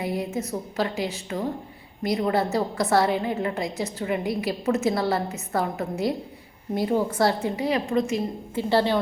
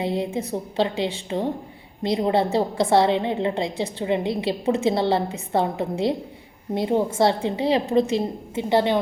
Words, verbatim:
అయితే super taste. మీరు కూడా అంతే, ఒక్కసారైనా ఇట్లా ట్రై చేసి చూడండి. ఇంకెప్పుడు తినాలనిపిస్తూ ఉంటుంది. మీరు ఒకసారి తింటే ఎప్పుడు తిన్ తింటానే